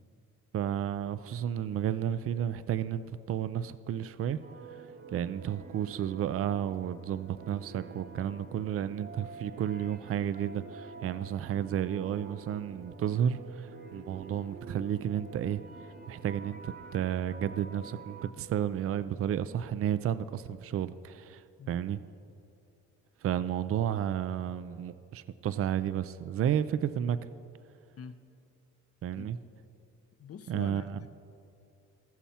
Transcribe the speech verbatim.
فخصوصا المجال اللي انا فيه ده محتاج ان انت تطور نفسك كل شوية، لان تاخد كورسز بقى وتظبط نفسك والكلام ده كله، لان انت في كل يوم حاجة جديدة. يعني مثلا حاجات زي الاي اي مثلا بتظهر، الموضوع بتخليك ان انت ايه محتاج ان انت تجدد نفسك. ممكن تستخدم الاي اي بطريقة صح ان هي تساعدك اصلا في شغلك، فاهمني؟ فالموضوع آه، م- مش مقتصر على دي بس، زي فكرة المكن، مم. فاهمني؟ بص هو انا آه